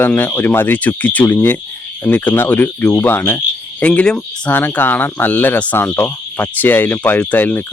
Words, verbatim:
തന്നെ ഒരുമാതിരി ചുക്കിച്ചുളിഞ്ഞ് നിൽക്കുന്ന ഒരു രൂപമാണ്. എങ്കിലും സാധനം കാണാൻ നല്ല രസമാണ് കേട്ടോ. പച്ചയായാലും പഴുത്തായാലും നിൽക്കുന്ന